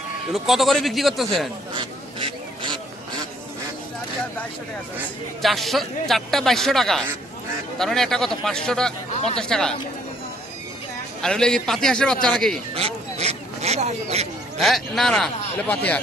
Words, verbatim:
এগুলো কত করে বিক্রি করতেছেন? চারশো চারটা বাইশশো টাকা, তার মানে একটা কত পাঁচশো টাকা পঞ্চাশ টাকা। আর এগুলো কি পাতি হাঁসের বাচ্চা নাকি? হ্যাঁ না না, এগুলো পাতি হাঁস।